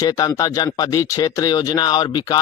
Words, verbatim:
क्षेत्र अंतर जनपदीय क्षेत्र योजना और विकास